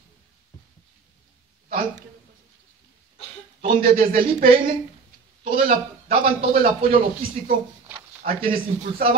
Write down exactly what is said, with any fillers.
donde desde el I P N todo el, daban todo el apoyo logístico a quienes impulsaban